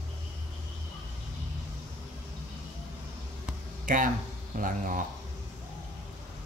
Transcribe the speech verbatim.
Cam là ngọt,